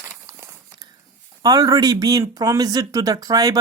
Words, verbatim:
already been promised to the tribal